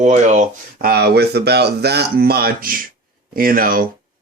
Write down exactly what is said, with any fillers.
oil uh, with about that much, you know,